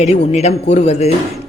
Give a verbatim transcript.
உன்னிடம் கூறுவது